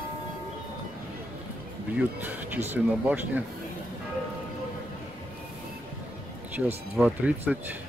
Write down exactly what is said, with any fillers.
Бьют часы на башне. Час два тридцать.